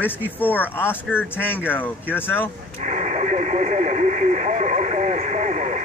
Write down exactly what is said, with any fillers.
Whiskey four, Oscar Tango, Q S L.